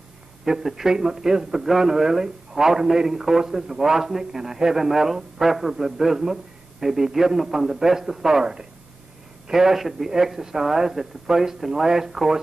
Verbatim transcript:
If the treatment is begun early, alternating courses of arsenic and a heavy metal, preferably bismuth, may be given upon the best authority. Care should be exercised that the first and last course